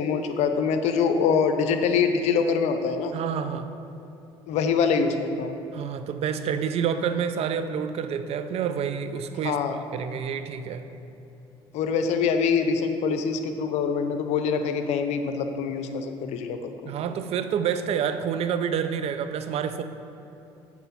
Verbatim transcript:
हो चुका है, तो मैं तो जो अ, डिजिटली डिजी लॉकर में होता है ना, हाँ हाँ हाँ। वही वाला यूज़ करता हूँ। हाँ तो बेस्ट है, डिजी लॉकर में सारे अपलोड कर देते हैं अपने और वही उसको ही इस्तेमाल हाँ, करेंगे, यही ठीक है। और वैसे भी अभी रिसेंट पॉलिसीज के थ्रू गवर्नमेंट ने तो बोल ही रखा है कि कहीं भी मतलब तुम यूज़ कर सकते हो डिजी लॉकर को। हाँ तो फिर तो बेस्ट है यार, खोने का भी डर नहीं रहेगा, प्लस हमारे